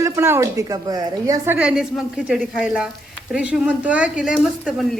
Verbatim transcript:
पण आवडते का? बरं, या सगळ्यांनीच मग खिचडी खायला. रिशू म्हणतोय की लय मस्त बनली.